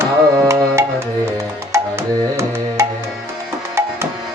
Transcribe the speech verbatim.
Hare Hare